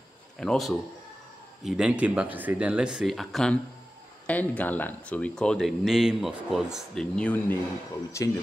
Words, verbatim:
And also, he then came back to say, then let's say Akan and Galan. So we call the name, of course, the new name, or we change the